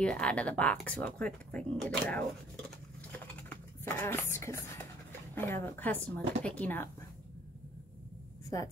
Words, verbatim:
Out of the box real quick if I can get it out fast, because I have a customer picking up. So that's